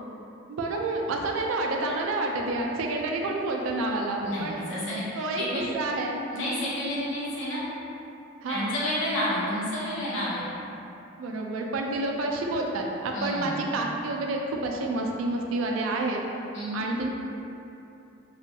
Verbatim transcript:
बरोबर. असं नाही ना वाटत, चांगलं नाही वाटत यार. सेकंडरी कोण बोलतं नावाला. नाही, पण नाही. तसं नाही. तो एक सेकंड किस्सा आहे. नाही सेकंडरीच आहे ना. हां. त्यांचं वेगळं नाव आहे, तुमचं वेगळं नाव आहे. बरोबर. पण ती लोकं अशी बोलतात. आपण हं. माझी काकी वगैरे खूप अशी मस्ती-मस्तीवाले आहेत हं, आणि हं. ते